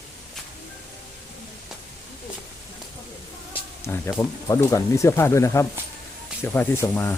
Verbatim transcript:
เดี๋ยวผมขอดูก่อนมีเสื้อผ้าด้วยนะครับเสื้อผ้าที่ส่งมา